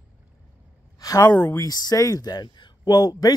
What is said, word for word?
How are we saved then? Well, basically,